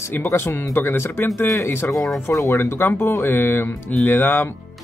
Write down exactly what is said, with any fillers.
Invocas un token de serpiente y Sargón Follower en tu campo, eh, le da